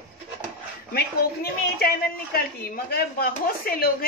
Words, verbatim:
मैं कोकनी में ये चैनल निकालती, मगर बहुत से लोग हैं